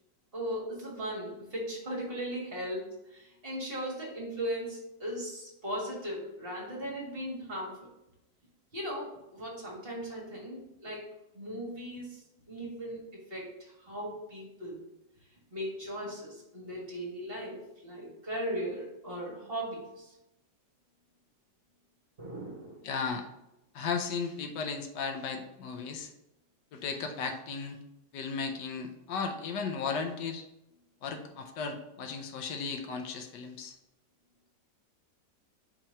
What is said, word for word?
Oh, it's a one which particularly helps ensures the influence is positive rather than it being harmful. You know what? Sometimes I think like movies even affect how people make choices in their daily life, like career or hobbies. Yeah, I have seen people inspired by movies to take up acting, filmmaking, or even volunteer work after watching socially conscious films.